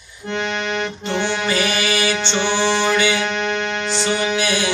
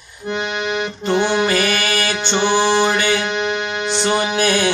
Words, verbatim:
तुम्हें छोड़ सुने